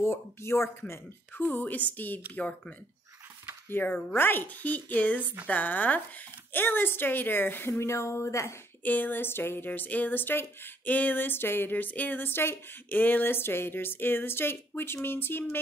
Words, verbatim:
Bjorkman. Who is Steve Bjorkman? You're right. He is the illustrator. And we know that illustrators illustrate, illustrators illustrate, illustrators illustrate, which means he made